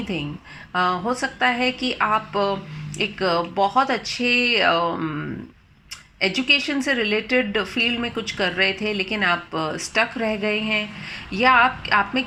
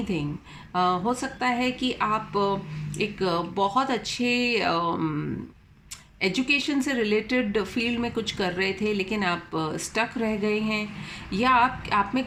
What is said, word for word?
thing हो सकता है कि आप एक बहुत अच्छे एजुकेशन से रिलेटेड फील्ड में कुछ कर रहे थे लेकिन आप स्टक रह गए हैं, या आप आप में